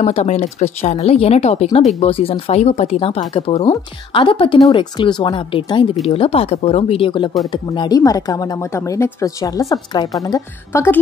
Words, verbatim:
நம்ம தமிழன் எக்ஸ்பிரஸ் சேனல்ல என்ன டாபிக்னா பிக் பாஸ் சீசன் ஃபைவ் பத்தி தான் பார்க்க போறோம். அதை பத்தின ஒரு எக்ஸ்க்ளூசிவான அப்டேட் தான் இந்த வீடியோல பார்க்க போறோம். வீடியோக்குள்ள போறதுக்கு முன்னாடி மறக்காம நம்ம தமிழன் எக்ஸ்பிரஸ் சேனலை சப்ஸ்கிரைப் பண்ணுங்க. பக்கத்துல